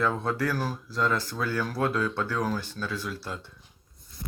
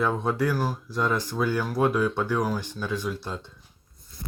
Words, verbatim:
Я в годину, зараз вильємо воду і подивимось на результат.